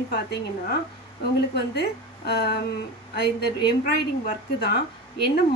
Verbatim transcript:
பார்த்தீங்கன்னா உங்களுக்கு வந்து இந்த எம்ப்ராய்டிங் ஒர்க்கு தான் என்ன